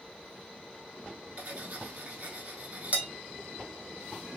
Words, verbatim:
(no speech)